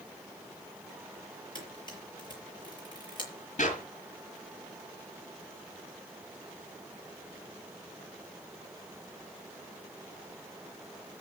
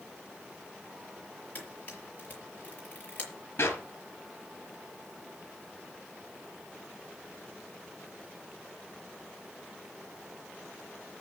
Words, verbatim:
(no speech)